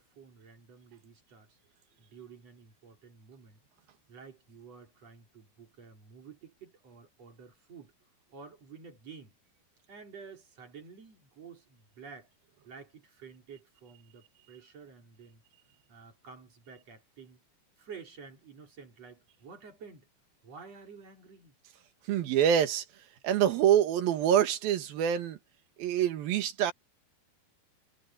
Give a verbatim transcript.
phone randomly restarts during an important moment, like you are trying to book a movie ticket or order food or win a game, and uh, suddenly goes black like it fainted from the pressure, and then uh, comes back acting fresh and innocent like, what happened? Why are you angry? Hmm, yes, and the whole the worst is when it restarts